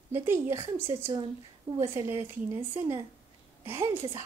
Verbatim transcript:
لدي خمسة وثلاثين سنة. هل تتحدث